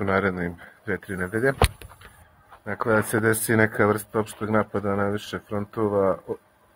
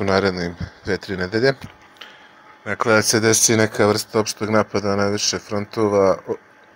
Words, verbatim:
u narednim dve tri nedelje. Dakle, da se desi neka vrsta opštog napada na više frontova